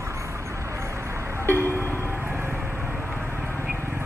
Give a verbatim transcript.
(no speech)